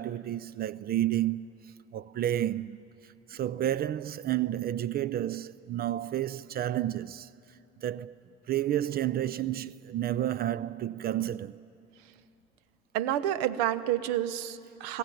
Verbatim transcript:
activities like reading or playing. So, parents and educators now face challenges that previous generations never had to consider. Another advantage is